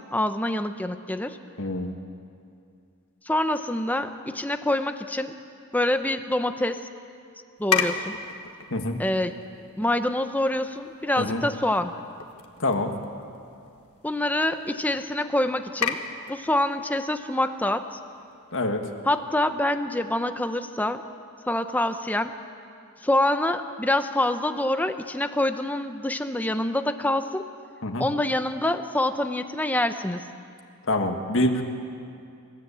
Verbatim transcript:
Ağzına yanık yanık gelir. Hmm. Sonrasında içine koymak için böyle bir domates doğruyorsun. Hı hı. Ee, maydanoz doğruyorsun. Birazcık Hı da hı. soğan. Tamam. Bunları içerisine koymak için bu soğanın içerisine sumak da at. Evet. Hatta bence bana kalırsa sana tavsiyem soğanı biraz fazla doğra, içine koyduğunun dışında yanında da kalsın. Hı hı. Onu da yanında salata niyetine yersiniz. Tamam. Bir